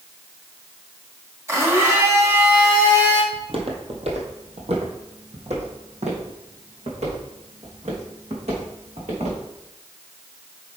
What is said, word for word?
(no speech)